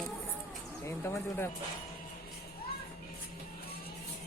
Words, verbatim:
ఎంత మంచిగా ఉంటారు.